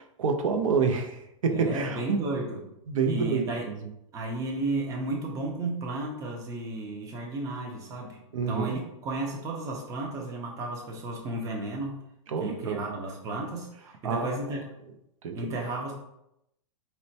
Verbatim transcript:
com a tua mãe. É bem doido. Bem E doido daí, mesmo. aí ele é muito bom com plantas e jardinagem, sabe? Então ele Uhum. conhece todas as plantas, ele matava as pessoas com um veneno que ele Oh, que criava das plantas e depois Ah, enter- tô entendendo. enterrava